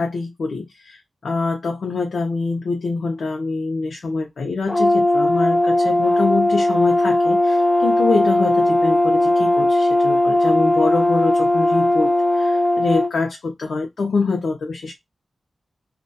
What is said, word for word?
Party করি। আ তখন হয়তো আমি দুই তিন ঘন্টা আমি এমনি সময় পাই। রাজ্যের ক্ষেত্রে আমার কাছে মোটামুটি সময় থাকে। কিন্তু এটা হয়তো ডিপেন্ড করে যে কি করছি সেটার উপরে। যেমন বড়, বড় যখন রিপোর্ট এর কাজ করতে হয় তখন হয়তো অত বেশি স